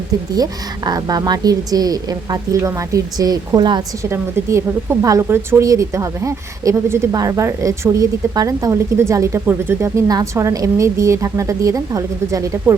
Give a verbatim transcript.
মধ্যে দিয়ে বা মাটির যে পাতিল বা মাটির যে খোলা আছে সেটার মধ্যে দিয়ে এভাবে খুব ভালো করে ছড়িয়ে দিতে হবে। হ্যাঁ, এভাবে যদি বারবার ছড়িয়ে দিতে পারেন তাহলে কিন্তু জালিটা পড়বে। যদি আপনি না ছড়ান এমনি দিয়ে ঢাকনাটা দিয়ে দেন তাহলে কিন্তু জালিটা পড়বে।